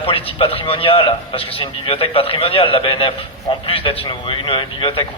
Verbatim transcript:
Politique patrimoniale, parce que c'est une bibliothèque patrimoniale, la B N F, en plus d'être une, une bibliothèque